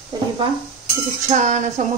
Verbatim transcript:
तर हे पहा किती छान असा